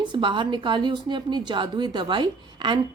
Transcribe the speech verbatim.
बाहर निकाली उसने अपनी जादुई दवाई एंड